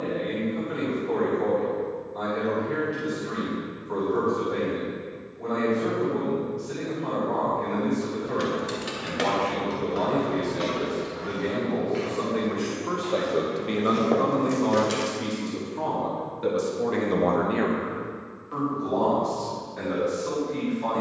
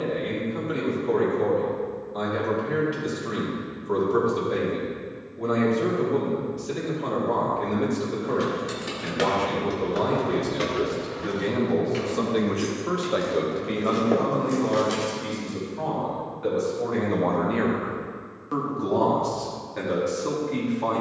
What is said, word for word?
In company with Corey Corey, I had repaired to the stream for the purpose of bathing, when I observed a woman sitting upon a rock in the midst of the current, and watching with the liveliest interest the gambols of something which at first I took to be an uncommonly large species of frog that was sporting in the water near her. Her gloss and a silky fine